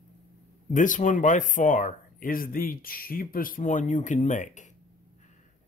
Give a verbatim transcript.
This one by far is the cheapest one you can make.